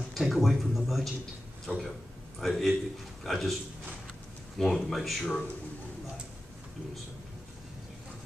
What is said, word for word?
take away from the budget. Okay. I, it, I just wanted to make sure that we were doing something.